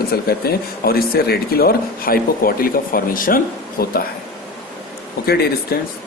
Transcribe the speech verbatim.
Cell कहते हैं और इससे रेडिकल और हाइपोकॉटिल का फॉर्मेशन होता है। Okay dear students.